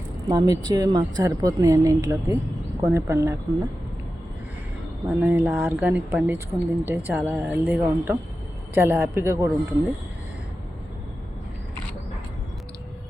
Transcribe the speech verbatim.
మా మిర్చి మాకు సరిపోతున్నాయండి ఇంట్లోకి కొనే పని లేకుండా. మనం ఇలా ఆర్గానిక్ పండించుకొని తింటే చాలా హెల్తీగా ఉంటాం, చాలా హ్యాపీగా కూడా ఉంటుంది.